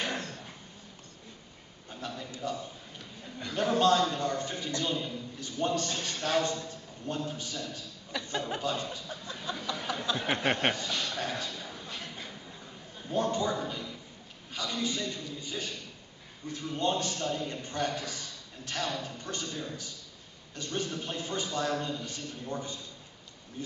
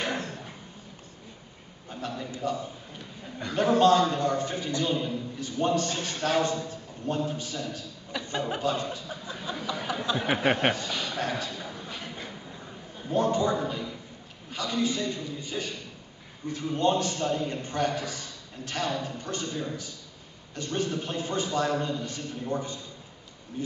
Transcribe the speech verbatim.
I'm not making it up. Never mind that our fifty million is one six thousandth of one percent of the federal budget. More importantly, how can you say to a musician who through long study and practice and talent and perseverance has risen to play first violin in a symphony orchestra,